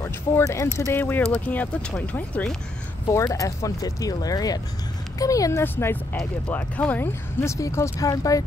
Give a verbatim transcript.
George Ford, and today we are looking at the twenty twenty-three Ford F one fifty Lariat. Coming in this nice agate black coloring, this vehicle is powered by a